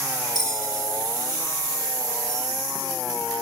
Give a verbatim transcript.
(no speech)